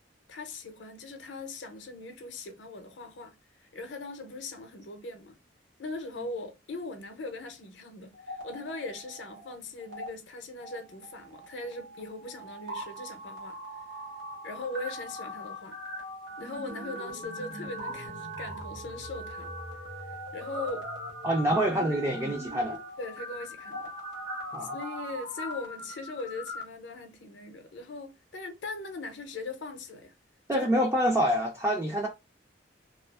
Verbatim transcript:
他喜欢，就是他想的是女主喜欢我的画画，然后他当时不是想了很多遍嘛。那个时候我因为我男朋友跟他是一样的，我男朋友也是想放弃那个，他现在是在读法嘛，他也是以后不想当律师，就想画画。然后我也是很喜欢他的画，然后我男朋友当时就特别能感感同身受他。然后哦，你男朋友看的那个电影跟你一起看的？对，他跟我一起看的。啊、所以，所以我们其实我觉得前半段还挺那个，然后但是但那个男生直接就放弃了呀。但是没有办法呀，他你看他